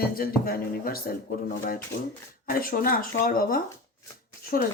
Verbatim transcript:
Angel divine universe help করুন, অবায়ত করুন। আরে সোনা সর বাবা, সরে